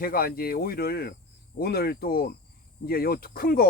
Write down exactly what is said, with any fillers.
제가 이제 오일을 오늘 또 이제 요 큰 거